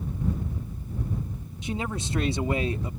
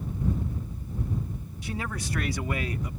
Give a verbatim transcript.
She never strays away